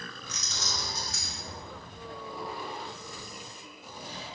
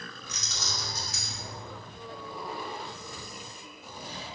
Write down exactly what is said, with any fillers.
(no speech)